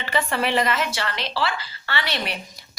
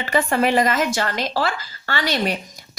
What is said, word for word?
का समय लगा है जाने और आने में।